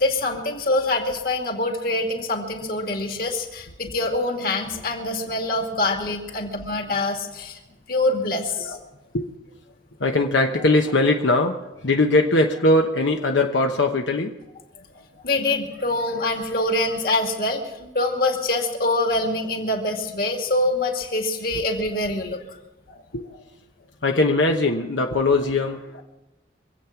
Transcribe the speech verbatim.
There's something so satisfying about creating something so delicious with your own hands, and the smell of garlic and tomatoes, pure bliss. I can practically smell it now. Did you get to explore any other parts of Italy? We did Rome and Florence as well. Rome was just overwhelming in the best way, so much history everywhere you look. I can imagine the Colosseum.